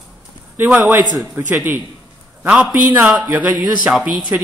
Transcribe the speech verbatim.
另外一个位置不确定。然后 B 呢，有个鱼是小 B， 确定。